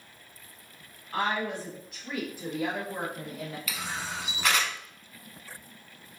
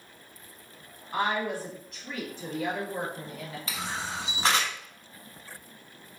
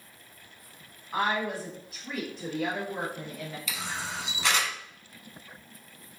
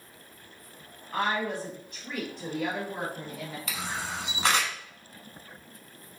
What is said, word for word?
I was a treat to the other workmen in that.